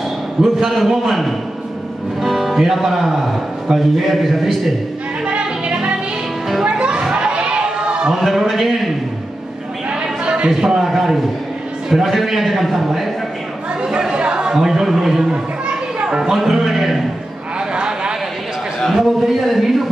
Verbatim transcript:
Busca el woman. Era para, para Gilbert, que sea triste. Era para mí, era para mí. On the road again. Es para la Cari. Pero hace venir que cantarla, ¿eh? No, yo no, yo no. On the road again. Una botella de vino.